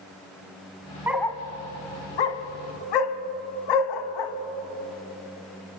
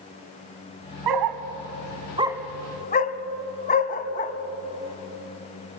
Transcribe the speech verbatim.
(no speech)